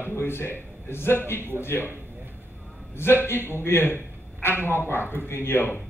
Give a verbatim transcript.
tôi sẽ rất ít uống rượu, rất ít uống bia, ăn hoa quả cực kỳ nhiều.